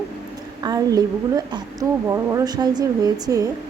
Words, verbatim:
আর লেবুগুলো এত বড় বড় সাইজের হয়েছে